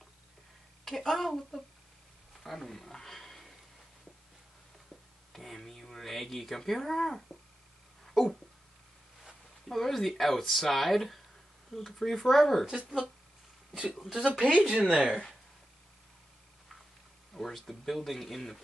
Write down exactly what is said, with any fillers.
Get out. What the? I don't know. Damn you, laggy computer. Oh. Oh, there's the outside. I'm looking for you forever. Just look. There's a page in there. Where's the building in the